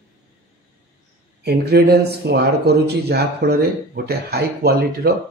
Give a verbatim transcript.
ingredients मु add करूची जहा फल रे गोटे हाई क्वालिटी रो